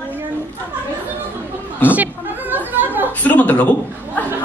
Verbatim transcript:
응? 술을 만들라고?